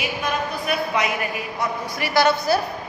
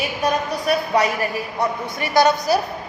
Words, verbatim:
एक तरफ तो सिर्फ वाई रहे और दूसरी तरफ सिर्फ